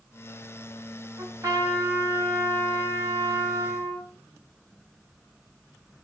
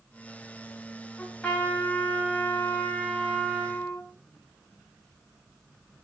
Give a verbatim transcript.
(no speech)